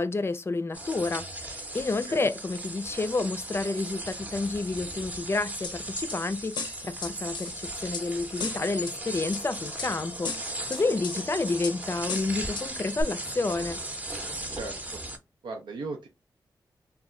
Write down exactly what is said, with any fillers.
svolgere solo in natura. Inoltre, come ti dicevo, mostrare risultati tangibili ottenuti grazie ai partecipanti rafforza la percezione dell'utilità dell'esperienza sul campo, così il digitale diventa un invito concreto all'azione. Certo, guarda, io ti